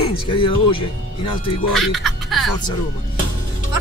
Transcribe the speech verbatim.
Schiarire la voce in alto i cuori, forza Roma.